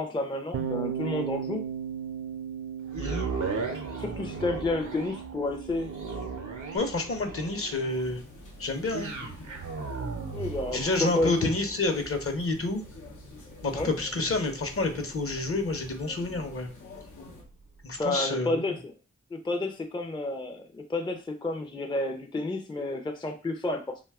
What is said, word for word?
Là maintenant, ben, tout le monde en joue. Surtout si t'aimes bien le tennis, tu pourras essayer. Ouais, franchement, moi le tennis, euh, j'aime bien. Oui, bah, j'ai déjà joué un peu au tennis, tu sais, avec la famille et tout. Bon, après, ouais. Pas plus que ça, mais franchement, les peu de fois où j'ai joué, moi j'ai des bons souvenirs, ouais. Donc, je bah, pense, le paddle, euh... le paddle, c'est comme, euh, le paddle, c'est comme, je dirais, du tennis, mais version plus fun, parce